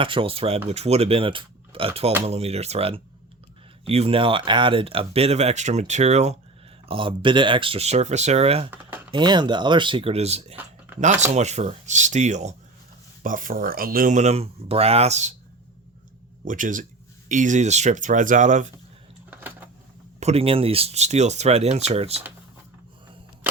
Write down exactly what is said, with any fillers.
natural thread, which would have been a, a twelve millimeter thread. You've now added a bit of extra material, a bit of extra surface area, and the other secret is not so much for steel, but for aluminum, brass, which is easy to strip threads out of. Putting in these steel thread inserts